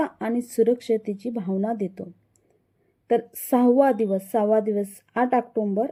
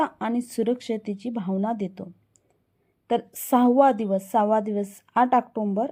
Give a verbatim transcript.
आणि सुरक्षतेची भावना देतो. तर सहावा दिवस सहावा दिवस आठ ऑक्टोबर